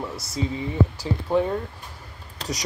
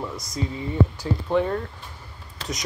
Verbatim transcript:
C D tape player.